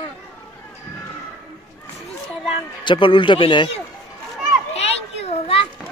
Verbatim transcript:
चप्पल उल्टा पहना है। थैंक यू होगा।